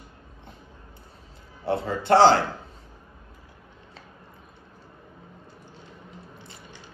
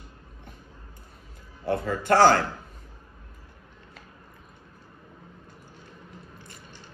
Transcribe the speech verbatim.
of her time.